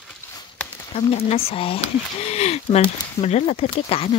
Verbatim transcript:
Công nhận nó xòe. Mình mình rất là thích cái cải này.